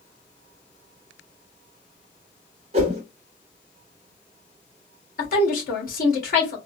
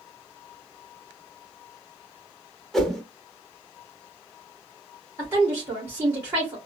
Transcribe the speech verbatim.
A thunderstorm seemed a trifle,